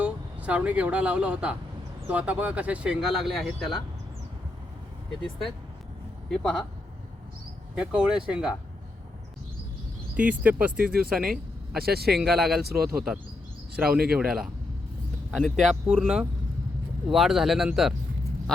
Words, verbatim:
श्रावणी घेवडा लावला होता तो आता बघा कशा शेंगा लागल्या आहेत त्याला, हे दिसत आहेत, हे पहा, हे कवळे शेंगा तीस ते पस्तीस दिवसांनी अशा शेंगा लागायला सुरुवात होतात श्रावणी घेवड्याला, आणि त्या पूर्ण वाढ झाल्यानंतर